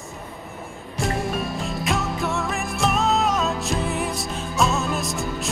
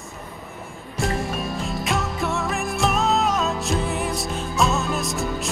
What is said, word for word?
Conquering my dreams, honest and true.